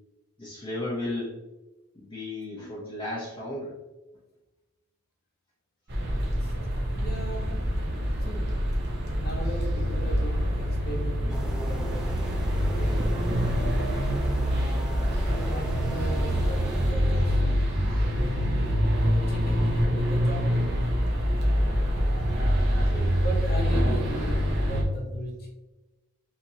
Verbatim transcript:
This flavor will be for the last longer. Yeah. So nowadays people are experimenting chicken with the chocolate. So, but I love tandoori chicken.